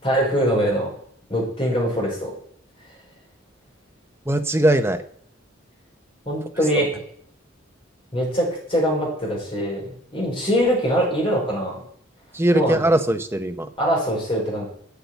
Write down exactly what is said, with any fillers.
台風の目のノッティンガム・フォレスト。間違いない。本当にめちゃくちゃ頑張ってたし、今シール権あるいるのかな。シール権争いしてる今。争いしてるって感じ。